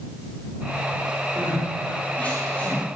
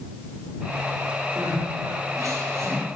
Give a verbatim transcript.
(no speech)